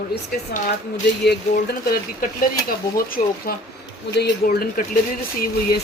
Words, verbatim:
और इसके साथ मुझे ये गोल्डन कलर की कटलरी का बहुत शौक था, मुझे ये गोल्डन कटलरी रिसीव हुई है।